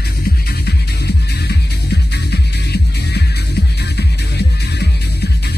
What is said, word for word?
(no speech)